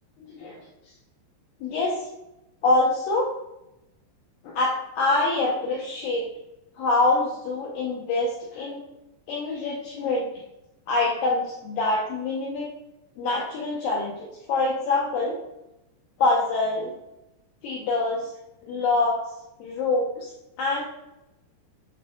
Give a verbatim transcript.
Yes, also ap- I appreciate how zoo invest in enrichment items that mimic natural challenges. For example, puzzle, feeders, locks, ropes, and